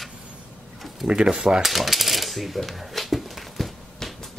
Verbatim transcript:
Let me get a flashlight to see better.